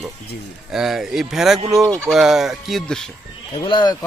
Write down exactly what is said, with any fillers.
জি জি। এই ভেড়াগুলো কি উদ্দেশ্যে এগুলা